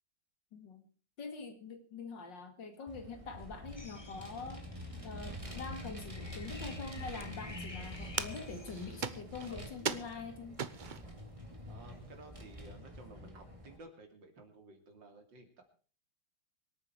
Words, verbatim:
Ừ. Thế thì mình mình hỏi là cái công việc hiện tại của bạn ấy nó có ờ, đang cần sử dụng tiếng Đức hay không, hay là bạn chỉ là học tiếng Đức để chuẩn bị cho cái công việc trong tương lai hay thôi? Ờ, cái đó thì ờ, nói chung là mình học tiếng Đức để chuẩn bị trong công việc tương lai thôi chứ hiện tại